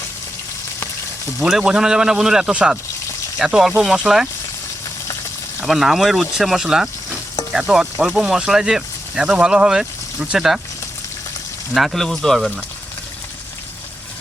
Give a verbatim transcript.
বলে বোঝানো যাবে না বন্ধুরা, এত স্বাদ, এত অল্প মশলায়। আবার নামও এর উচ্ছে মশলা, এত অল্প মশলায় যে এত ভালো হবে উচ্ছেটা, না খেলে বুঝতে পারবেন না।